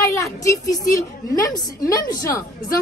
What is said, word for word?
Elle est difficile, même, même gens.